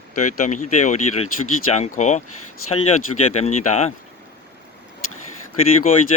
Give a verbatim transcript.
도요토미 히데요리를 죽이지 않고 살려주게 됩니다. 그리고 이제